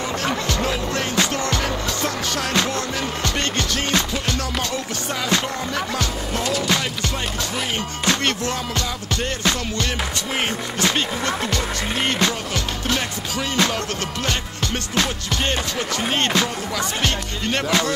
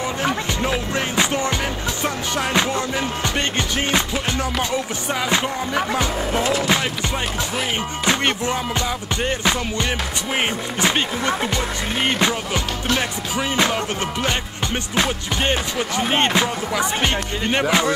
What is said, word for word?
No rain storming, sunshine warming, baggy jeans putting on my oversized garment. My, my whole life is like a dream. So either I'm alive or dead or somewhere in between. You're speaking with the what you need, brother. The next supreme lover, the black Mister What you get is what you need, brother. I speak, you never heard.